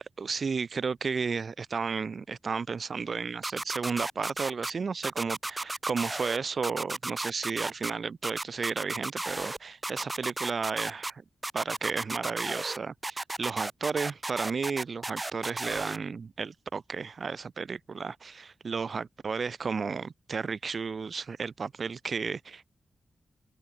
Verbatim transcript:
Sí, creo que estaban, estaban pensando en hacer segunda parte o algo así. No sé cómo, cómo fue eso. No sé si al final el proyecto seguirá vigente, pero esa película es para que es maravillosa. Los actores, para mí, los actores le dan el toque a esa película. Los actores como Terry Crews, el papel que